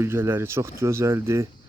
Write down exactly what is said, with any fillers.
Bölgeleri çok güzeldi.